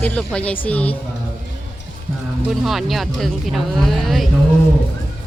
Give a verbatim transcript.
ติดลูกพ่อใหญ่สีบุญหอนยอดถึงพี่น้องเอ้ย